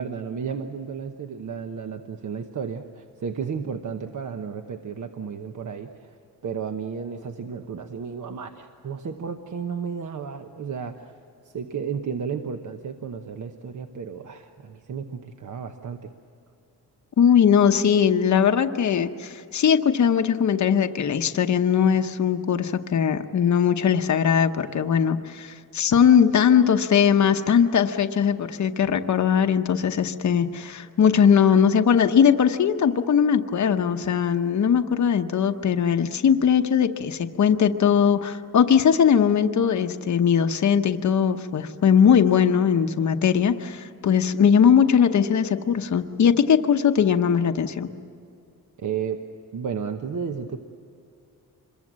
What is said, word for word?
La verdad no me llama tanto la, la, la, la atención la historia. Sé que es importante para no repetirla, como dicen por ahí, pero a mí en esa asignatura sí me iba mal. No sé por qué no me daba. O sea, sé que entiendo la importancia de conocer la historia, pero ah, a mí se me complicaba bastante. Uy, no, sí, la verdad que sí he escuchado muchos comentarios de que la historia no es un curso que no mucho les agrade porque, bueno, son tantos temas, tantas fechas de por sí que recordar y entonces, este, muchos no, no se acuerdan. Y de por sí yo tampoco no me acuerdo, o sea, no me acuerdo de todo, pero el simple hecho de que se cuente todo, o quizás en el momento, este, mi docente y todo fue, fue muy bueno en su materia, pues me llamó mucho la atención ese curso. ¿Y a ti qué curso te llama más la atención? Eh, bueno, antes de decirte